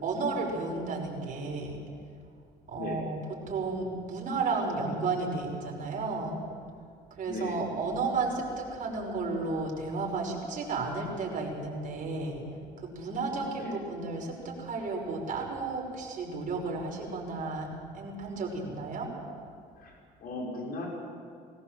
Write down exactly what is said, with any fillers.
언어를 배운다는 게 어, 네. 보통 문화랑 연관이 돼 있잖아요. 그래서 네. 언어만 습득하는 걸로 대화가 쉽지가 않을 때가 있는데 그 문화적인 부분을 습득하려고 따로 혹시 노력을 하시거나 한 적이 있나요? 어, 문화?